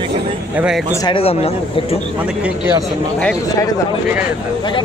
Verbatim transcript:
ভাই একটু সাইডে যান না একটু মানে কে কে আছেন ভাই একটু সাইডে যান